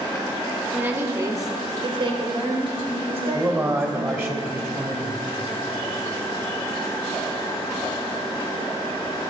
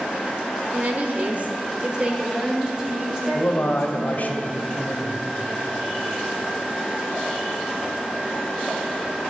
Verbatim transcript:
In any case, if they learned to use their Who am I brains, that I should be anything?